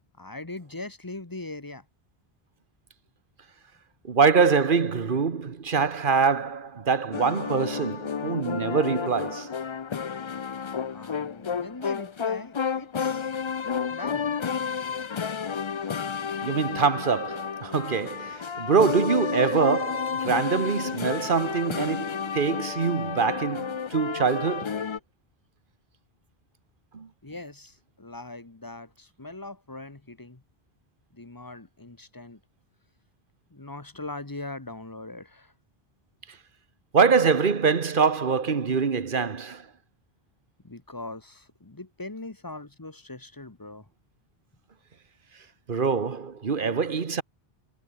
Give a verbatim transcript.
I did just leave the area. Why does every group chat have that one person who never replies? And when they reply, it's done. You mean thumbs up? Okay. Bro, do you ever randomly smell something and it takes you back into childhood? Yes, like that smell of rain hitting the mud, instant nostalgia downloaded. Why does every pen stops working during exams? Because the pen is also stressed, bro. Bro, you ever eat